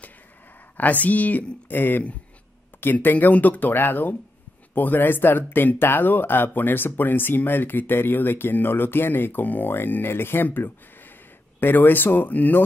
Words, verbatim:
Así, eh, quien tenga un doctorado podrá estar tentado a ponerse por encima del criterio de quien no lo tiene, como en el ejemplo. Pero eso no